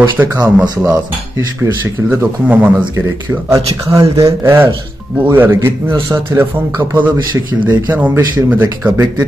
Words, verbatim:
boşta kalması lazım. Hiçbir şekilde dokunmamanız gerekiyor. Açık halde eğer bu uyarı gitmiyorsa telefon kapalı bir şekildeyken on beş yirmi dakika bekletin.